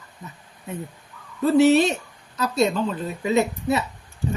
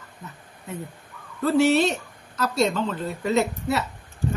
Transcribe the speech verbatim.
นะให้ดูรุ่นนี้อัปเกรดมาหมดเลยเป็นเหล็กเนี่ย